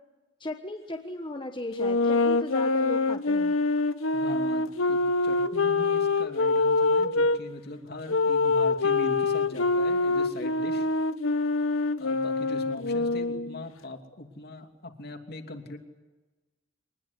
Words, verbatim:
चटनी चटनी में होना चाहिए शायद, चटनी तो ज्यादातर लोग खाते हैं। हाँ तो चटनी ही इसका राइट आंसर है, जो कि मतलब हर एक भारतीय मील के साथ जाता है एज अ साइड डिश। बाकी जो इसमें ऑप्शंस थे, उपमा, पाप उपमा अपने आप में कंप्लीट